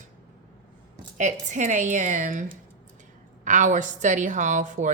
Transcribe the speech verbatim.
at ten A M our study hall for